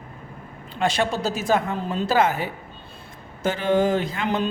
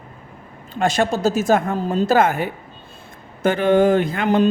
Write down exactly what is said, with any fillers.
अशा पद्धतीचा हा मंत्र आहे. तर ह्या मंत्र